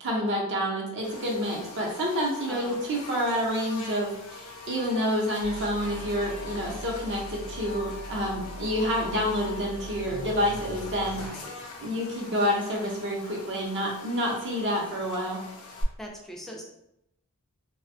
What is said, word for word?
coming back down. It's, it's a good mix, but sometimes, you know, you're too far out of range of even those on your phone. If you're, you know, still connected to, um, you haven't downloaded them to your devices, then you could go out of service very quickly and not, not see that for a while. That's true. So